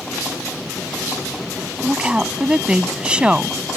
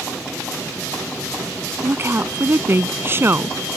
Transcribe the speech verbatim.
Look out for the big show.